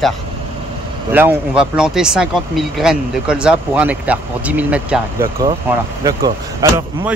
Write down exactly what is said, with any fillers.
hectares. Là, on, on va planter cinquante mille graines de colza pour un hectare, pour dix mille mètres carrés. D'accord. Voilà. D'accord. Alors, moi,